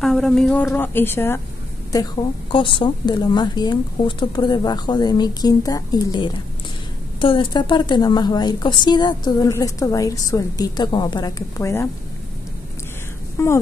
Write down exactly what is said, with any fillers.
Abro mi gorro y ya tejo, coso de lo más bien justo por debajo de mi quinta hilera. Toda esta parte nomás va a ir cosida, todo el resto va a ir sueltito como para que pueda mover.